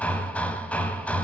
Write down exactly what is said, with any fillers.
(no speech)